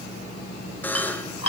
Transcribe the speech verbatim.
(no speech)